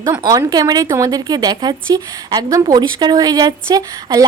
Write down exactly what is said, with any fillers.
একদম অন ক্যামেরায় তোমাদেরকে দেখাচ্ছি, একদম পরিষ্কার হয়ে যাচ্ছে।